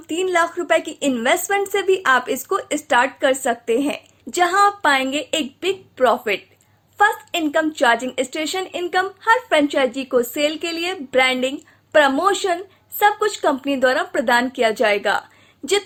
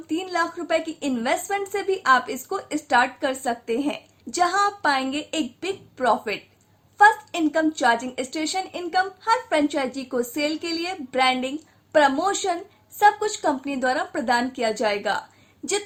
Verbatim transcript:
तीन लाख रुपए की इन्वेस्टमेंट से भी आप इसको स्टार्ट कर सकते हैं, जहां आप पाएंगे एक big profit. First income charging station income हर फ्रेंचाइजी को सेल के लिए ब्रांडिंग, प्रमोशन सब कुछ कंपनी द्वारा प्रदान किया जाएगा।